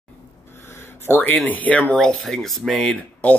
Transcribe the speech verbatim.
For in him were all things made, all